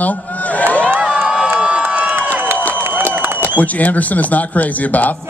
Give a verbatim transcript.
which Anderson is not crazy about.